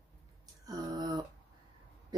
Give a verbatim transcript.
uh,